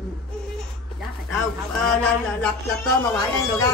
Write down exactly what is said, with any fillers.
Đâu, là, là, là, là tôm mà ngoại ăn được không?